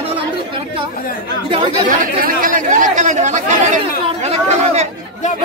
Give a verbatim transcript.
కరెక్టా